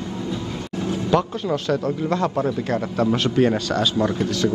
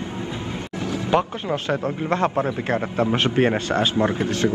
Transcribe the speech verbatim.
Pakko sanoa se, että on kyllä vähän parempi käydä tämmöisessä pienessä S-Marketissa